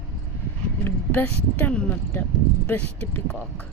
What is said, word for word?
The best and the best peacock.